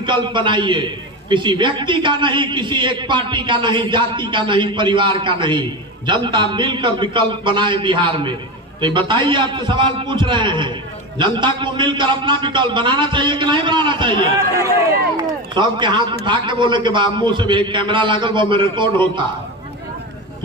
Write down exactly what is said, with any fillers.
संकल्प बनाइए, किसी व्यक्ति का नहीं, किसी एक पार्टी का नहीं, जाति का नहीं, परिवार का नहीं, जनता मिलकर विकल्प बनाए बिहार में। तो बताइए, आपसे सवाल पूछ रहे हैं, जनता को मिलकर अपना विकल्प बनाना चाहिए कि नहीं बनाना चाहिए? सबके हाथ उठा के बोले कि बाबू से भी एक कैमरा लागल वो में रिकॉर्ड होता।